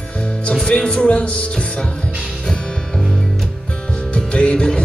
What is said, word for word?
something for us to find. But baby,